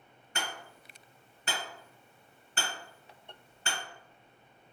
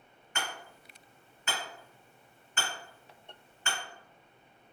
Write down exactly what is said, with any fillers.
(no speech)